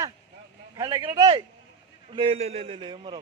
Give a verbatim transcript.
खाने के रे ले ले ले ले ले मरो